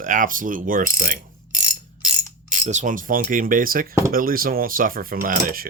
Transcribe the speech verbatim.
the absolute worst thing. This one's funky and basic, but at least it won't suffer from that issue.